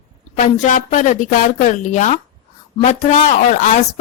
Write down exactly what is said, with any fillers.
पंजाब पर अधिकार कर लिया, मथुरा और आसपास